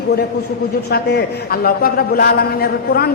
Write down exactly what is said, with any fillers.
করে খুশু খুশুর সাথে আল্লাহ পাক রব্বুল আলামিনের কোরআন